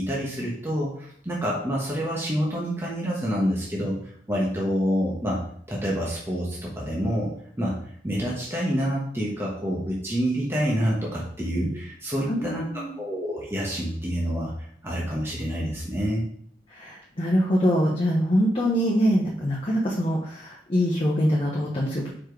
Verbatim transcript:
いたりすると、なんか、ま、それは仕事に限らずなんですけど、割と、まあ、例えばスポーツとかでも、ま、目立ちたいなっていうか、こう、ぶち切りたいなとかっていう、そういったなんかこう、野心っていうのはあるかもしれないですね。なるほど。じゃあ、ほんとにね、なんか、なかなかその、いい表現だなと思ったんですけど